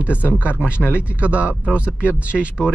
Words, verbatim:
să încarc mașina electrică, dar vreau să pierd șaisprezece